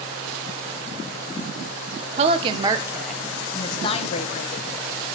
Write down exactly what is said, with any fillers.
Culloch and Martin met in the Steinway raid.